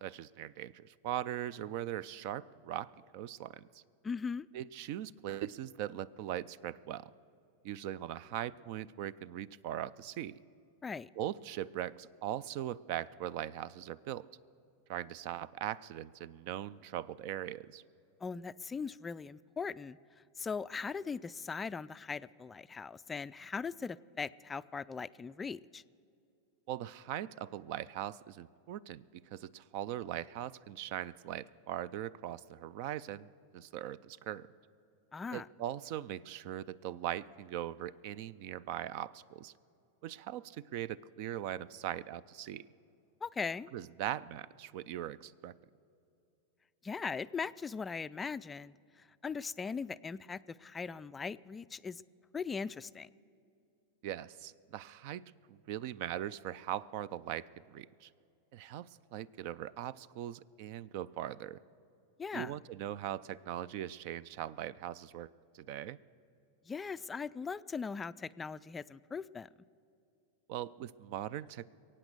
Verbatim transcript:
such as near dangerous waters or where there are sharp, rocky coastlines. Hmm. They choose places that let the light spread well, usually on a high point where it can reach far out to sea. Right. Old shipwrecks also affect where lighthouses are built, trying to stop accidents in known troubled areas. Oh, and that seems really important. So, how do they decide on the height of the lighthouse and how does it affect how far the light can reach? While the height of a lighthouse is important because a taller lighthouse can shine its light farther across the horizon since the Earth is curved. It Ah, also makes sure that the light can go over any nearby obstacles, which helps to create a clear line of sight out to sea. How okay. does that match what you were expecting? Yeah, it matches what I imagined. Understanding the impact of height on light reach is pretty interesting. Yes, the height really matters for how far the light can reach. It helps light get over obstacles and go farther. Do you Yeah. want to know how technology has changed how lighthouses work today? Yes, I'd love to know how technology has improved them. Well, with modern technology,